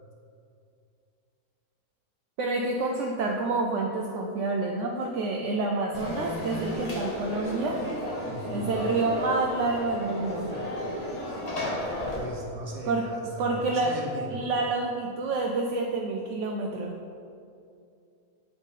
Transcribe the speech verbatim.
Pero hay que consultar como fuentes confiables, ¿no? Porque el Amazonas, que es el que está en Colombia, es el río más largo del mundo. Por- porque la, la longitud es de siete mil kilómetros.